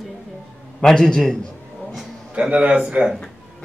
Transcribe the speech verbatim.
manje nje kandarasi kani